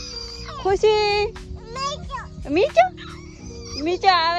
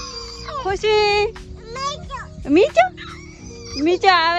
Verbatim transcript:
શું છે મીચો મીચો આવે